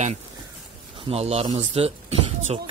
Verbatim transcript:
mallarımızdır. Çok